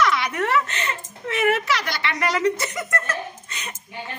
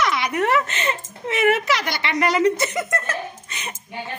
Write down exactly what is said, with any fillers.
కాదు మీరు కథల కండాల నుంచి